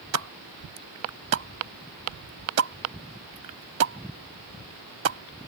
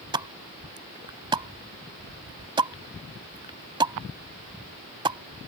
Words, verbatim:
(no speech)